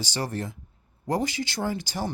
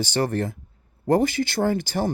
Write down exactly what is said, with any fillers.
Sylvia, what was she trying to tell me?